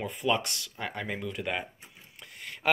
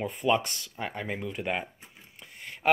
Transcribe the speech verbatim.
more flux, I, I may move to that.